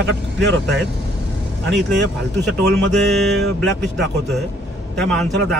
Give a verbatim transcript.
Clear होत आहेत आणि इथले फालतूच्या टोलमध्ये ब्लॅक लिस्ट दाखवतोय. त्या माणसाला